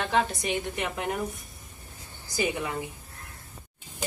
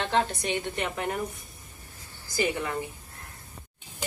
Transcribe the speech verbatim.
घट सेक ते आपां इन्हां नूं सेक लांगे।